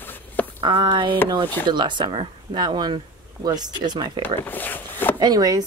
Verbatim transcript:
I Know What You Did Last Summer. That one was is my favorite. Anyways,